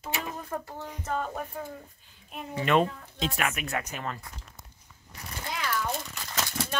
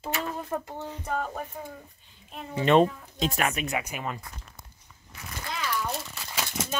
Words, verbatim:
blue with a blue dot with a... And with nope, it's not the exact same one. Now...